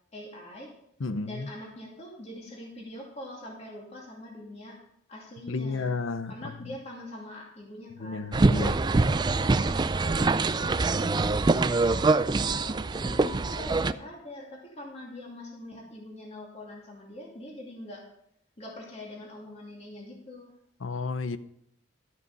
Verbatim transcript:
A I, dan Mhm. anaknya tuh jadi sering video call sampai lupa sama dunia Aslinya, aslinya. Karena dia oke. kangen sama ibunya kan. Iya. Eee, terus? Nggak ada, tapi karena dia masih melihat ibunya nelponan sama dia, dia jadi nggak nggak percaya dengan omongan neneknya gitu. Oh, iya.